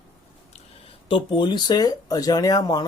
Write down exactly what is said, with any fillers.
તો પોલીસે અજાણ્યા માણસ